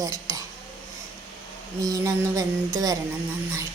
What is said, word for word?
വരട്ടെ. മീനൊന്ന് വെന്ത് വരണം നന്നായിട്ട്.